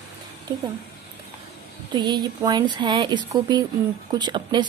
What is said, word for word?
ठीक है। तो ये ये पॉइंट्स हैं, इसको भी कुछ अपने